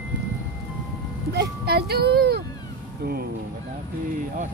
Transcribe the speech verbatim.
Tuh, kata api. Awas.